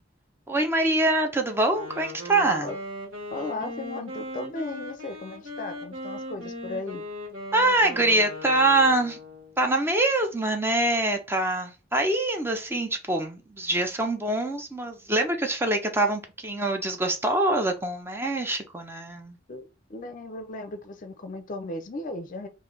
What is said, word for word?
Oi, Maria, tudo bom? Como é que tu tá? O- Olá, Fernando, eu tô bem, e você, como é que tá? Como estão as coisas por aí? Ai, guria, tá, tá na mesma, né? Tá, tá indo assim, tipo, os dias são bons, mas lembra que eu te falei que eu tava um pouquinho desgostosa com o México, né? Lembro, lembro que você me comentou mesmo, e aí, já